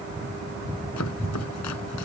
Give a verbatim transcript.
(no speech)